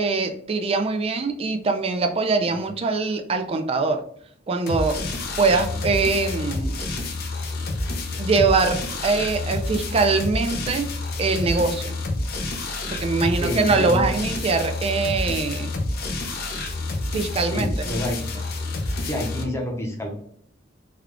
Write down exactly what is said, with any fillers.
eh, te iría muy bien y también le apoyaría mucho al, al contador. Cuando puedas eh, llevar eh, fiscalmente el negocio. Porque me imagino que no lo vas a iniciar eh, fiscalmente. Sí, hay que iniciarlo fiscal.